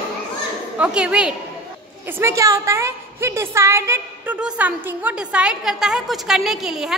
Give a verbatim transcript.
okay wait, इसमें क्या होता है, ही डिसाइडेड टू डू समथिंग, वो डिसाइड करता है कुछ करने के लिए, है